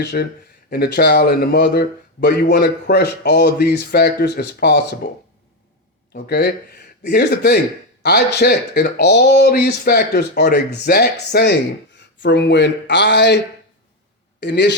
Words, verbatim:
and the child and the mother, but you want to crush all of these factors as possible. Okay? Here's the thing. I checked, and all these factors are the exact same from when I initiated